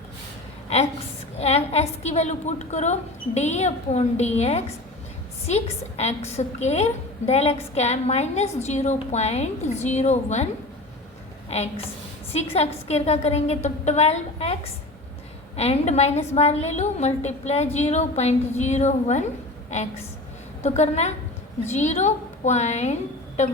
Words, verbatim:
X S की value put करो D upon D x six x square del x क्या है minus zero point zero one x. Six x square का करेंगे तो twelve x and minus बार ले लो multiply zero point zero one x. तो करना जीरो पॉइंट